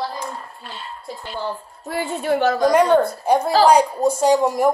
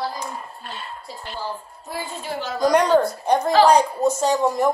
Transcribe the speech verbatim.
eleven to twelve. We were just doing bottle. Remember, every oh. like will save a milk.